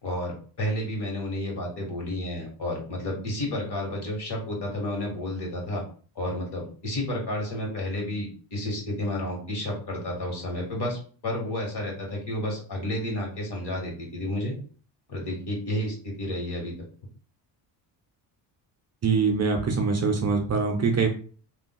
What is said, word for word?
और पहले भी मैंने उन्हें ये बातें बोली हैं और मतलब इसी प्रकार का जब शक होता था मैं उन्हें बोल देता था और मतलब इसी प्रकार से मैं पहले भी इस स्थिति में रहा हूँ कि शक करता था उस समय पे बस पर वो ऐसा रहता था कि वो बस अगले दिन आके समझा देती थी मुझे और देखिए यही स्थिति रही है अभी तक तो। जी, मैं आपकी समस्या को समझ पा रहा हूँ कि कई